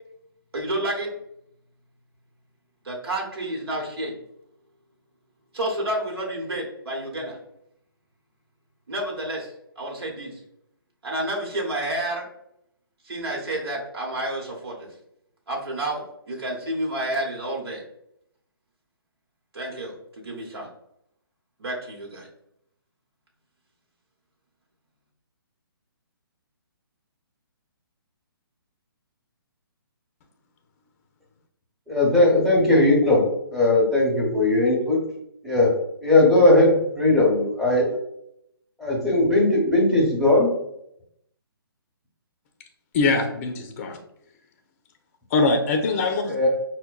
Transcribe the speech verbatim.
You don't like it? The country is now shaken. South Sudan will not invade by Uganda. Nevertheless, I will say this, and I never shave my hair since I said that I'm I O supporters. Up to now, you can see me, my hair is all there. Thank you to give me a chance. Back to you guys. Uh, th thank you, Igno. Uh, thank you for your input. Yeah, yeah. Go ahead, Freedom. I, I think Binti, Binti is gone. Yeah, Bint is gone. All right. I think I want. Yeah.